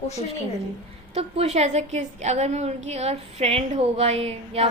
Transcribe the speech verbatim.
Push नहीं करती। तो पुश ऐसा किस, अगर मैं उनकी अगर फ्रेंड होगा ये या